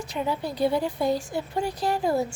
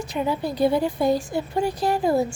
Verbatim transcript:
Turn up and give it a face and put a candle inside.